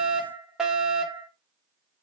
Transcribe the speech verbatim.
(no speech)